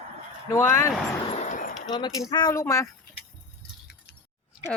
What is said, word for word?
นวลนวลมากินข้าวลูกมา